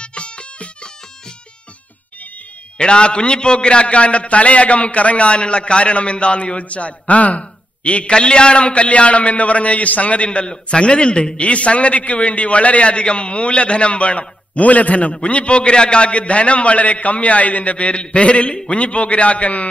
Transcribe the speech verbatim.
എടാ കുഞ്ഞിപ്പോക്കിരാക്കാന്റെ തലയകം കറങ്ങാനുള്ള കാരണം എന്താന്ന് ചോദിച്ചാൽ, ഈ കല്യാണം കല്യാണം എന്ന് പറഞ്ഞ ഈ സംഗതി ഉണ്ടല്ലോ, സംഗതി ഉണ്ട്. ഈ സംഗതിക്ക് വേണ്ടി വളരെയധികം മൂലധനം വേണം. മൂലധനം കുഞ്ഞിപ്പോക്കിരാക്കാക്ക് ധനം വളരെ കമ്മിയായതിന്റെ പേരിൽ പേരിൽ കുഞ്ഞിപ്പോക്കിരാക്കൻ